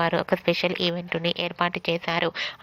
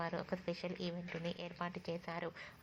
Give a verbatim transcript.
వారు ఒక స్పెషల్ ఈవెంట్ని ఏర్పాటు చేశారు.